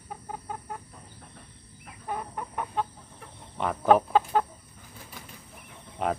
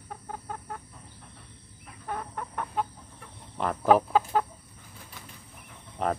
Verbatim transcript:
Patok. Pat